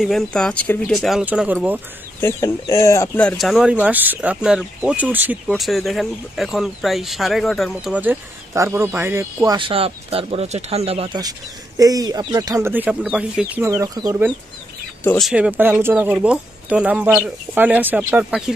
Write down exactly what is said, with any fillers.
Event তো আজকের ভিডিওতে আলোচনা করব। দেখেন আপনার জানুয়ারি মাস, আপনার প্রচুর শীত পড়ছে। দেখেন এখন প্রায় সাড়ে এগারোটার মতো বাজে, তারপরেও বাইরে কুয়াশা, তারপরে হচ্ছে ঠান্ডা বাতাস। এই আপনার ঠান্ডা থেকে আপনার পাখিকে কিভাবে রক্ষা করবেন, তো সে ব্যাপারে আলোচনা করব। তো নাম্বার ওয়ানে আছে আপনার পাখির